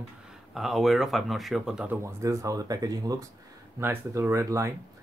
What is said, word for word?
uh, aware of. I'm not sure about the other ones. This is how the packaging looks. Nice little red line.